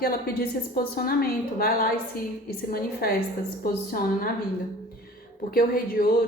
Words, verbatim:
que ela pedisse esse posicionamento, vai lá e se, e se manifesta, se posiciona na vida. Porque o Rei de Ouros